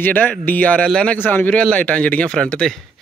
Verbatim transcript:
ਜਿਹੜਾ D R L ਹੈ ਨਾ ਕਿਸਾਨ ਵੀਰੋ, ਇਹ ਲਾਈਟਾਂ ਜਿਹੜੀਆਂ ਫਰੰਟ ਤੇ